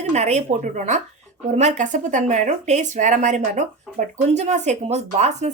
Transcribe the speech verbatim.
நிறைய போட்டுட்டோம்னா ஒரு மாதிரி கசப்பு தன்மை ஆகிடும், டேஸ்ட் வேறு மாதிரி மாறிடும். பட் கொஞ்சமாக சேர்க்கும்போது வாசனை